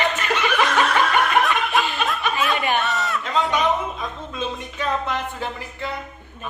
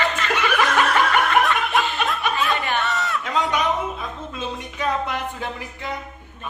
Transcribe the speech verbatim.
Ayo dong. Emang tahu aku belum menikah apa sudah menikah? Udah